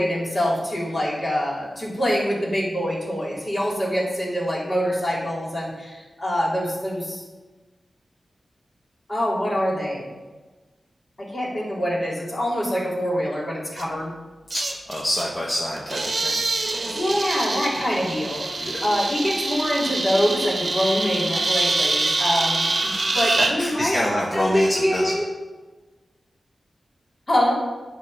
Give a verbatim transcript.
himself to like uh to playing with the big boy toys. He also gets into like motorcycles and uh those those oh what are they? I can't think of what it is. It's almost like a four-wheeler, but it's covered. Oh, side by side type of thing. Yeah, that kind of deal. Yeah. Uh, he gets more into those and roaming lately. Um, but he's got a lot of romance in those. Huh?